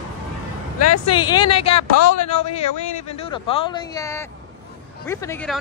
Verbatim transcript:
Let's see, and they got bowling over here. We ain't even do the bowling yet. We finna get on